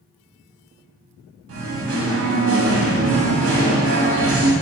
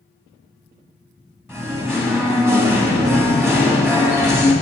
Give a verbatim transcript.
(no speech)